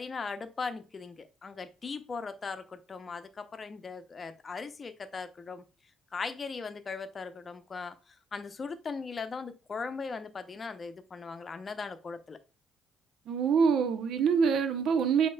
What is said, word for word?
பார்த்தீங்கன்னா, அடுப்பா நிக்குதுங்க. அங்க டீ போடுறதா இருக்கட்டும், அதுக்கப்புறம் இந்த அ அரிசி வைக்கிறதா இருக்கட்டும், காய்கறி வந்து கழுவத்தா இருக்கட்டும், க அந்த சுடு தண்ணீல தான் வந்து குழம்பே வந்து பார்த்தீங்கன்னா, அந்த இது பண்ணுவாங்களாம், அன்னதான கூடத்துல. ஓ! என்னங்க ரொம்ப உண்மையா